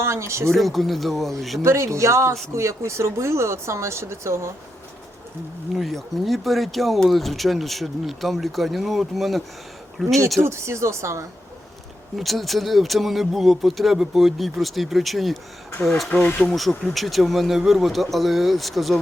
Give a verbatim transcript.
Щось горілку не давали. Перев'язку якусь робили, от саме ще до цього? Ну як, мені перетягували, звичайно, що там в лікарні. Ну от у мене ключиця... Ні, тут в СІЗО саме. Ну це, це, в цьому не було потреби по одній простій причині. Справа в тому, що ключиця в мене вирвата, але сказав,